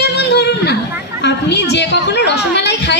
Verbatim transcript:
যেমন ধরুন না, আপনি যে কখনো রসমালাই খাই